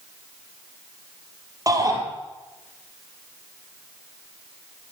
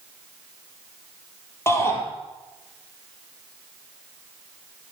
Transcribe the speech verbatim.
(no speech)